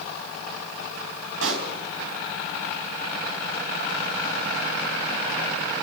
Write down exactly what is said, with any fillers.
(no speech)